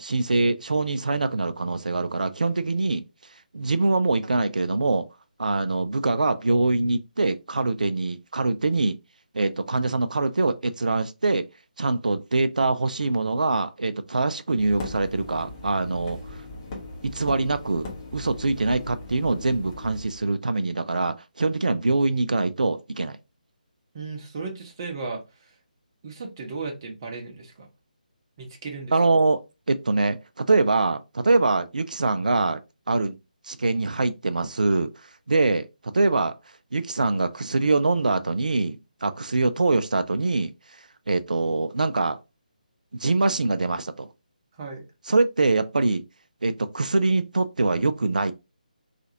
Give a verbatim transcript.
申請、承認されなくなる可能性があるから、基本的に自分はもう行かないけれども、あの、部下が病院に行って、カルテに、カルテに、えっと、患者さんのカルテを閲覧して、ちゃんとデータ欲しいものが、えっと、正しく入力されてるか、あの、偽りなく嘘ついてないかっていうのを全部監視するために、だから、基本的には病院に行かないといけない。うん、それって例えば、嘘ってどうやってバレるんですか？見つけるんですか？あの、えっとね、例えば、例えば、ゆきさんがある治験に入ってます。で、例えば、ゆきさんが薬を飲んだ後に、あ、薬を投与した後に、えっと、なんか、ジンマシンが出ましたと。はい。それって、やっぱり、えっと、薬にとっては良くない